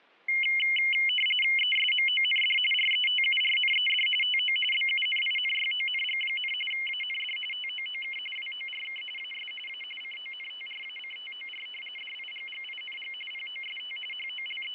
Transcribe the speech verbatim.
(no speech)